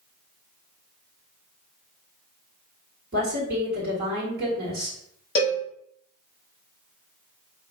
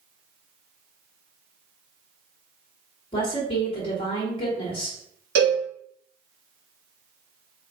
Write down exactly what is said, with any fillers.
Blessed be the divine goodness